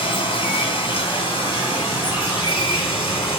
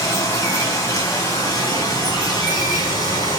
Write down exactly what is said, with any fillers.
(no speech)